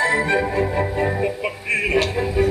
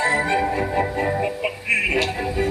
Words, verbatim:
(no speech)